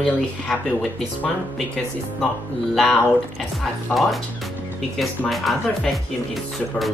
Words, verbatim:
Really happy with this one because it's not loud as I thought, because my other vacuum is super